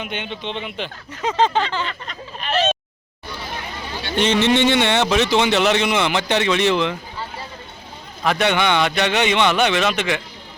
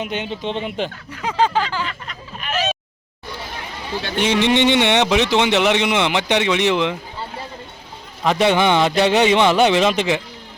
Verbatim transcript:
ಅಂತ ಏನು ಬೇಕು ತಗೋಬೇಕಂತ ಈಗ ನಿನ್ನೆ ನಿನ್ನೆ ಬಳಿ ತೊಗೊಂಡು ಎಲ್ಲರಿಗೂ ಮತ್ತೆ ಯಾರಿಗೆ ಹೊಳಿಯವು ಅದ್ದಾಗ ಹಾಂ ಅದ್ದಾಗ ಇವ ಅಲ್ಲ ವೇದಾಂತಕ್ಕೆ